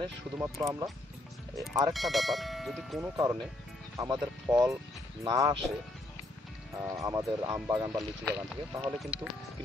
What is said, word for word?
শুধুমাত্র আমরা আরেকটা ব্যাপার, যদি কোনো কারণে আমাদের ফল না আসে আমাদের আম বাগান বা লিচু বাগান থেকে, তাহলে কিন্তু